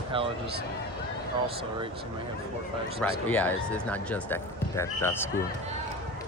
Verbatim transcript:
Colleges also, right? So you might have four, five, six. Right. Schools. Yeah, it's, it's not just that that uh, school.